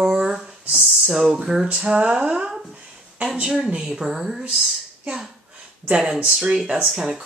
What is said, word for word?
your soaker tub and your neighbors. Yeah, dead end street, that's kind of cool.